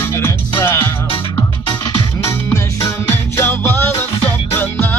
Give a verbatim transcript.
crença.